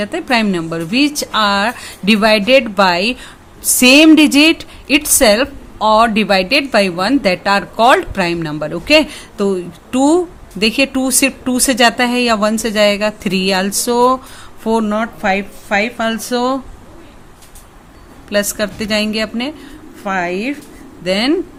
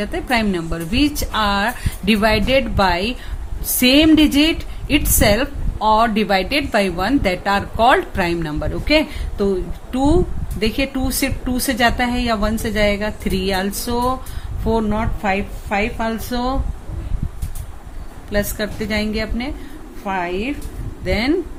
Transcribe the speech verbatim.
prime number which are divided by same digit itself or divided by one, that are called prime number. okay, तो to देखिए, to सिर्फ to से जाता है या one से जाएगा, three also, four not five, five also, plus करते जाएंगे अपने फाइव, देन